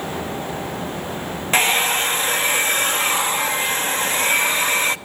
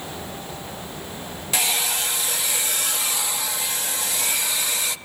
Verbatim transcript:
(no speech)